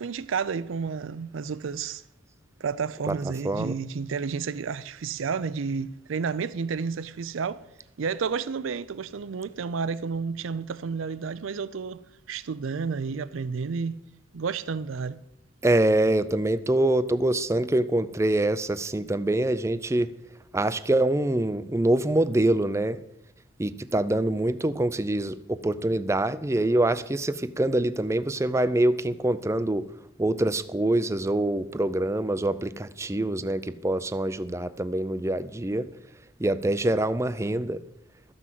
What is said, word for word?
foi indicado aí para uma, umas outras plataformas Plataforma. aí de, de inteligência artificial, né? De treinamento de inteligência artificial. E aí eu tô gostando bem, tô gostando muito. É uma área que eu não tinha muita familiaridade, mas eu tô estudando aí, aprendendo e gostando da área. É, eu também tô, tô gostando que eu encontrei essa assim também. A gente acha que é um, um novo modelo, né? E que tá dando muito, como se diz, oportunidade. E aí eu acho que você ficando ali também, você vai meio que encontrando outras coisas, ou programas, ou aplicativos, né? Que possam ajudar também no dia a dia e até gerar uma renda.